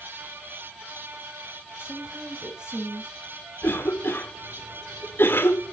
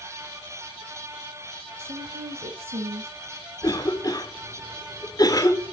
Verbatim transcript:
Sometimes it seems